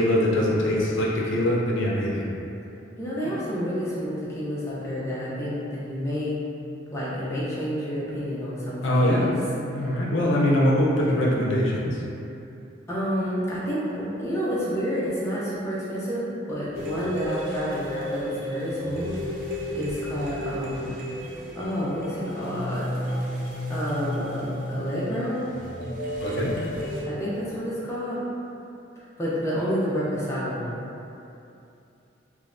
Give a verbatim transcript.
Tequila that doesn't taste like tequila, then yeah, maybe. You know, there are some really smooth tequilas out there that I think that you may like and may change your opinion on some Oh, yeah? tequilas. Alright, well, I mean, I'm open to recommendations. Um, I think w you know, it's weird, it's not super expensive, but one that I've tried where I know it's very smooth is called, um, oh, what is it called? Um, Allegro? Okay. I think that's what it's called, but but only the reposado one.